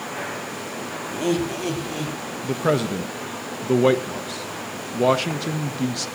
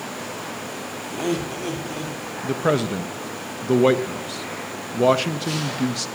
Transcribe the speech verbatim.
The President, the White House, Washington, D C